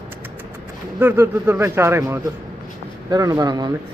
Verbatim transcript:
Dur dur dur dur ben çağırayım onu dur. Ver onu bana Muhammed.